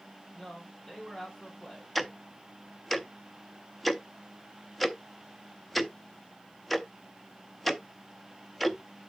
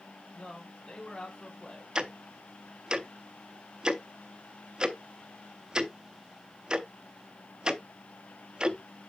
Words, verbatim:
No, they were out for play.